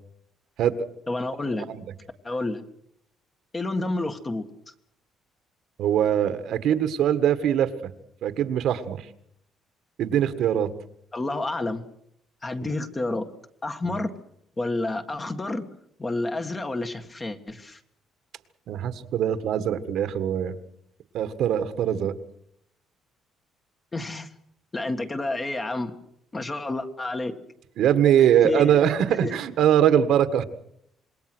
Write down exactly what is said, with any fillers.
هات. طب انا اقول لك عندك. اقول لك ايه لون دم الاخطبوط؟ هو اكيد السؤال ده فيه لفة، فاكيد مش احمر. اديني اختيارات. الله اعلم. هديك اختيارات: احمر ولا اخضر ولا ازرق ولا شفاف؟ انا حاسس كده يطلع ازرق في الاخر و... اختار اختار ازرق. لا انت كده ايه يا عم، ما شاء الله عليك. يا ابني في انا ايه؟ انا راجل بركة.